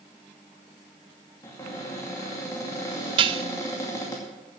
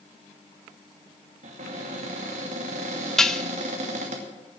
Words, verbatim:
(no speech)